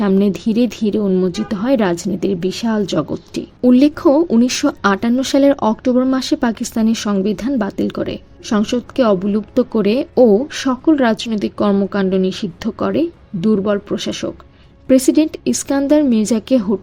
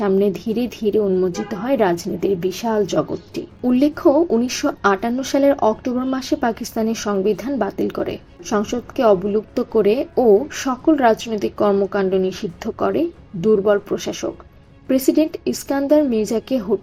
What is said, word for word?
সামনে ধীরে ধীরে উন্মোচিত হয় রাজনীতির বিশাল জগৎটি। উল্লেখ্য, উনিশশো আটান্ন সালের অক্টোবর মাসে পাকিস্তানের সংবিধান বাতিল করে, সংসদকে অবলুপ্ত করে ও সকল রাজনৈতিক কর্মকাণ্ড নিষিদ্ধ করে দুর্বল প্রশাসক প্রেসিডেন্ট ইস্কান্দার মির্জাকে